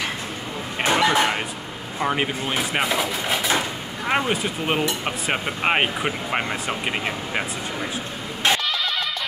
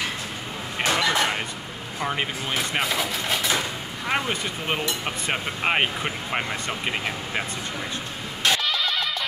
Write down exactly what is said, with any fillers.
And other guys aren't even willing to snap call with that. I was just a little upset that I couldn't find myself getting in that situation.